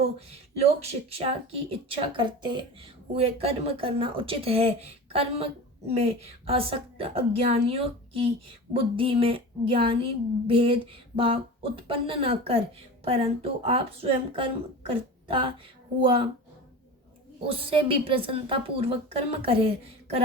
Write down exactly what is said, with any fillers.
लोग शिक्षा की इच्छा करते हुए कर्म करना उचित है। कर्म में आसक्त अज्ञानियों की बुद्धि में ज्ञानी भेद भाव उत्पन्न न कर, परंतु आप स्वयं कर्म करता हुआ उससे भी प्रसन्नता पूर्वक कर्म करे।